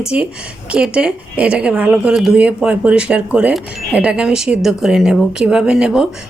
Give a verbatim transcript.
কেটে এটাকে ভালো করে ধুয়ে পরিষ্কার করে এটাকে আমি সিদ্ধ করে নেব। কিভাবে নেব